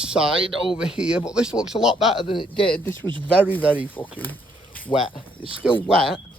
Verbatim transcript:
side over here, but this looks a lot better than it did. This was very, very fucking wet. It's still wet,